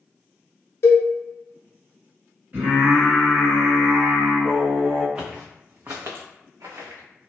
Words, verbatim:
No.